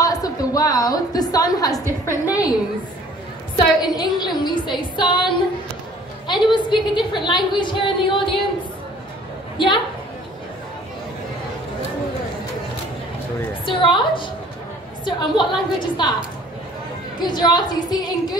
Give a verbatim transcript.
parts of the world, the sun has different names. So in England we say sun. Anyone speak a different language here in the audience? Yeah? Suraj? Sur and what language is that? Gujarati. See, in Gujarati